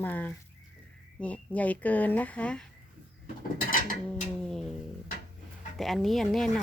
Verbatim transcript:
มาเนี่ยใหญ่เกินนะคะนี่แต่อันนี้อันแน่นอน